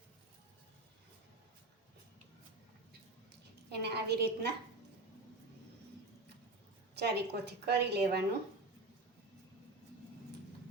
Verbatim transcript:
એને આવી રીતના ચારીકોથી કરી લેવાનું.